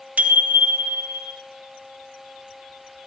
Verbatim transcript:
(no speech)